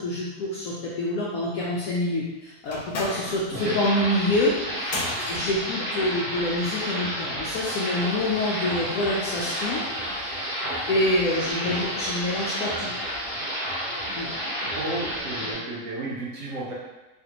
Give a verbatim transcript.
que je cours sur le tapis roulant pendant quarante-cinq minutes. Alors pour pas que ce soit trop ennuyeux, j'écoute de la musique en même temps. Et ça, c'est mon moment de relaxation et je ne mélange pas tout. Oui, effectivement.